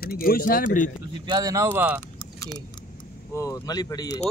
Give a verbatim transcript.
कोई शान बड़ी तुसी प्या दे ना होवा की वो मली फड़ी है।